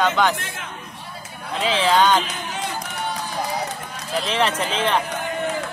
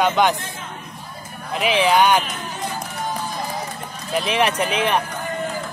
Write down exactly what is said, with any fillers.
बस। अरे यार चलेगा चलेगा।